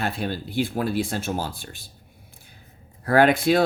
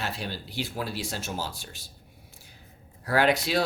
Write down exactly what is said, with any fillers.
have him. He's one of the essential monsters. Heradic Seal